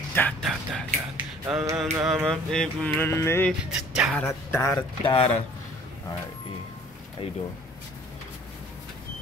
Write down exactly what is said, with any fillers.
Da da da da. Da da da da da. Alright, E. How you doing?